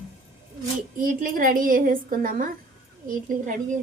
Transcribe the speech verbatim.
ఇడ్లీకి రెడీ చేసేసుకుందామా. ఇడ్లీకి రెడీ చేసి